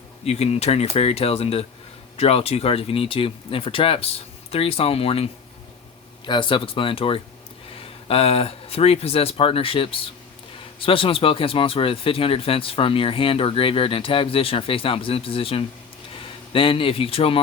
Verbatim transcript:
you can turn your Fairy Tales into draw two cards if you need to. And for traps, three Solemn Warning, uh, self-explanatory. Uh, three Possessed Partnerships. Special and spell cancel monster with fifteen hundred defense from your hand or graveyard in attack position or face down in position. Then, if you control